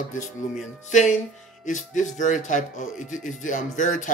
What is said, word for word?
this Lumion thing is this very type of it is um very type